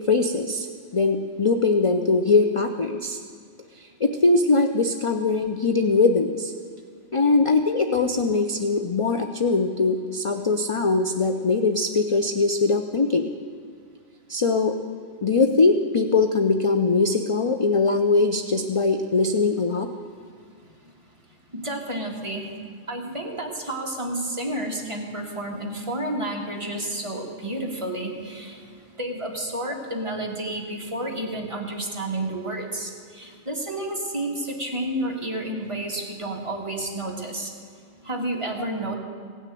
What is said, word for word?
phrases, then looping them to hear patterns. It feels like discovering hidden rhythms, and I think it also makes you more attuned to subtle sounds that native speakers use without thinking. So, do you think people can become musical in a language just by listening a lot? Definitely. I think that's how some singers can perform in foreign languages so beautifully. They've absorbed the melody before even understanding the words. Listening seems to train your ear in ways we don't always notice. Have you ever noticed